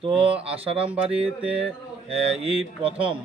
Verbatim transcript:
তো আশারাম বাড়িতে এই প্রথম